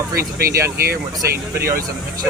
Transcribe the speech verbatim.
My friends have been down here and we've seen videos and pictures